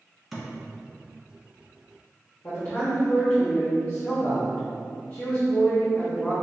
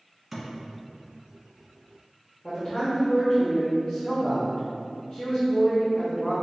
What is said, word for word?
At the time of her return, snowbound, she was boarding at the Rock